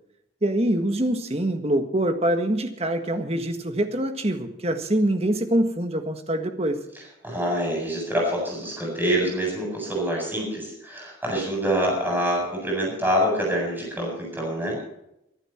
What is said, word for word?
E aí, use um símbolo ou cor para indicar que é um registro retroativo, que assim ninguém se confunde ao consultar depois. Ah, é, registrar fotos dos canteiros, mesmo com celular simples, ajuda a complementar o caderno de campo, então, né?